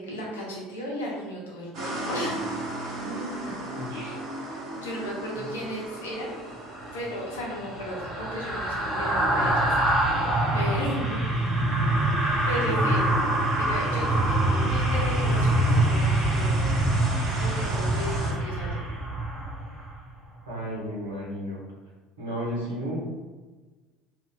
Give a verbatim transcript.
La cacheteó y le arañó todo el cuerpo. Yo no me acuerdo quiénes eran, pero, o sea, no me acuerdo tampoco, yo no sé cómo eran ellos. Pero, pero sí, digo, yo Ay, me imagino. No, yo sí, no.